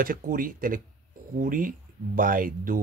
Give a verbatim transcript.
হচ্ছে কুড়ি, তাহলে কুড়ি বাই দুই